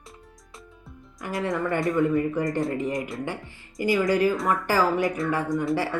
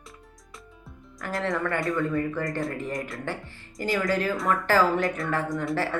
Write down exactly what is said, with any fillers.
അങ്ങനെ നമ്മുടെ അടിപൊളി മെഴുക്കുവരട്ടി റെഡി ആയിട്ടുണ്ട്. ഇനി ഇവിടെ ഒരു മുട്ട ഓംലെറ്റ് ഉണ്ടാക്കുന്നുണ്ട്.